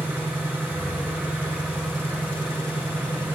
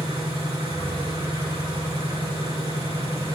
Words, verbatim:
(no speech)